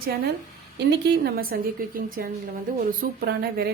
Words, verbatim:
Channel. இன்னைக்கு நம்ம Sanjay cooking சேனல்ல வந்து ஒரு சூப்பரான வெரைட்டி